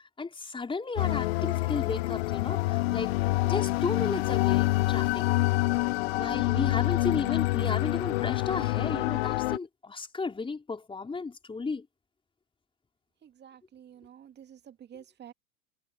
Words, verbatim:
and suddenly our acting skill wake up, you know, like just two minutes away, traffic. While we haven't seen even we haven't even brushed our hair, you know, that's an Oscar-winning performance, truly. Exactly, you know, this is the biggest fact.